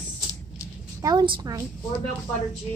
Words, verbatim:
That one's mine. Or milk, butter, cheese.